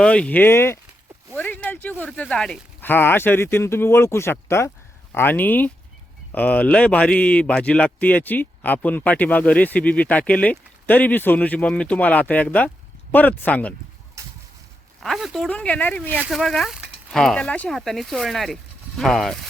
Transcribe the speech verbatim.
हे ओरिजिनल चिगूरचं झाड आहे. हा, अशा रीतीने तुम्ही ओळखू शकता. आणि लय भारी भाजी लागते याची. आपण पाठीमागं रेसिपी बी टाकेले, तरी बी सोनूची मम्मी तुम्हाला आता एकदा परत सांगन. असं तोडून घेणार आहे मी याचं बघा, त्याला अशा हाताने चोळणार आहे. हा,